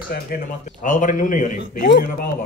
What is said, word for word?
en känner Matti. Alvarin unioni, the union of Alvar.